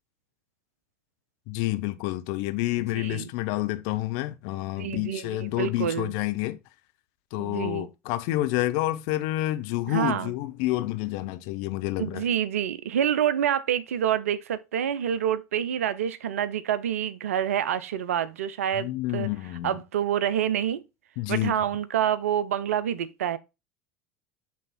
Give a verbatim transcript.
जी बिल्कुल, तो ये भी मेरी जी लिस्ट में डाल देता हूँ मैं। जी जी बीच, जी दो बीच बिल्कुल। हो जाएंगे जी तो काफी हो जाएगा। और फिर जुहू हाँ जुहू की ओर मुझे जाना चाहिए, मुझे लग रहा है। जी जी। हिल रोड में आप एक चीज और देख सकते हैं, हिल रोड पे ही राजेश खन्ना जी का भी घर है, आशीर्वाद, जो शायद हम्म। अब तो वो रहे नहीं, जी बट हाँ जी। उनका वो बंगला भी दिखता है।